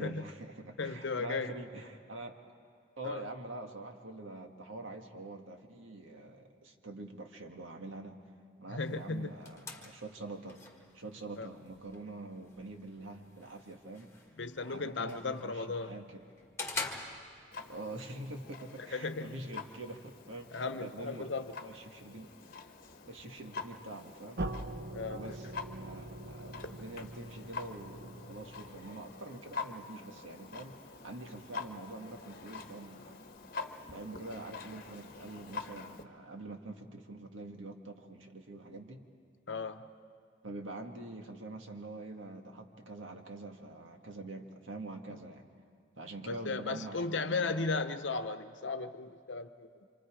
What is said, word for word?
فهمت بقى لا جاي. خليني انا. اه يا اه. عم لا صباح الفل، ده ده حوار عايز حوار، ده في آه، ستات بيوت ما بيعرفوش يعملوها اعملها انا. انا هاخد يا عم آه، شويه سلطه، شويه سلطه آه. مكرونه وبانيه بالها بالعافيه فاهم. بيستنوك انت على وحاجه الفطار في تمشي رمضان. الحال كده. اه مفيش غير كده فاهم. اهم اهم ياخدوني طبق. يحطوا على الشيف شربين، الشيف شربين بتاعهم فاهم. اه. وبس آه، الدنيا بتمشي كده وخلاص شكرا. انا اكتر من كده اصلا مفيش، بس يعني فاهم عندي خلفيه عن الموضوع ان انا كنت ايه فاهم. بحب كده عارف ان انت تقلب مثلا قبل ما تنام في التليفون فتلاقي فيديوهات طبخ ومش عارف ايه والحاجات دي. اه. فبيبقى عندي خلفيه مثلا اللي هو ايه ده ده حط كذا على كذا فكذا بيعمل فاهم، وهكذا يعني. فعشان كده بس بما ان بس انا تقوم حابب تعملها دي، لا دي صعبة، دي صعبة تقوم تشتغل فيها.